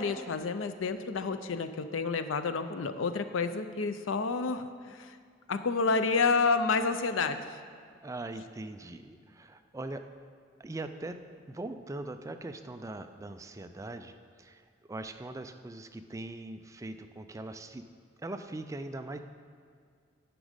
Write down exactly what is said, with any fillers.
de fazer, mas dentro da rotina que eu tenho levado, eu não não outra coisa que só acumularia mais ansiedade. Ah, entendi. Olha, e até voltando até a questão da, da ansiedade, eu acho que uma das coisas que tem feito com que ela se ela fique ainda mais